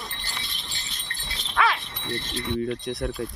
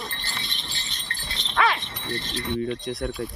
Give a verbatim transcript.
వీడు వచ్చేసరికి అయితే